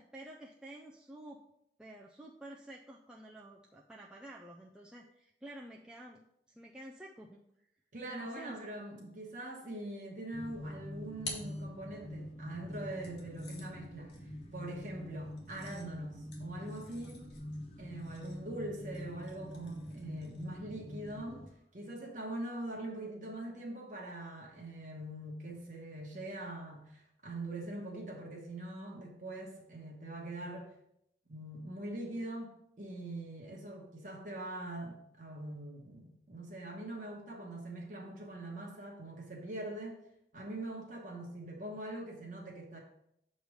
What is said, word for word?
espero que estén súper, súper secos cuando los, para pagarlos. Entonces, claro, me quedan, se me quedan secos. Claro, bueno, Entonces, pero quizás si tiene algún componente adentro de, de lo que es la mezcla, por ejemplo, arándanos o algo así, eh, o algún dulce o algo como, eh, más líquido, quizás está bueno darle un poquitito más de tiempo para eh, que se llegue a, a endurecer un poquito, porque si no, después eh, te va a quedar muy líquido y eso quizás te va a, um, no sé, a mí no me gusta cuando se mezcla mucho con la masa, como que se pierde. A mí me gusta cuando si le pongo algo que se note que está